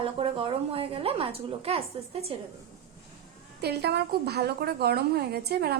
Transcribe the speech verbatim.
ভালো করে গরম হয়ে গেলে মাছগুলোকে আস্তে আস্তে ছেড়ে দেবো। তেলটা আমার খুব ভালো করে গরম হয়ে গেছে, এবার